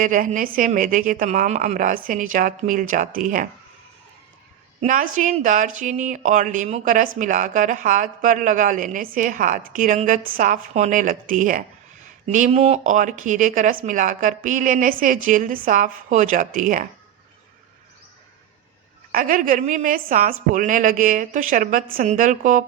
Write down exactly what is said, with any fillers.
रहने से मैदे के तमाम अमराज से निजात मिल जाती है। नाज़रीन, दारचीनी और लीमू का रस मिलाकर हाथ पर लगा लेने से हाथ की रंगत साफ़ होने लगती है। लीमू और खीरे का रस मिलाकर पी लेने से जिल्द साफ़ हो जाती है। अगर गर्मी में सांस फूलने लगे तो शरबत संदल को